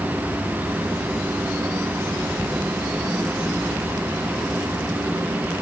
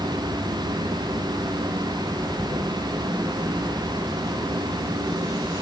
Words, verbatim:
(no speech)